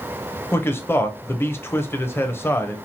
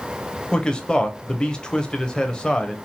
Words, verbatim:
Quick as thought, the beast twisted his head aside and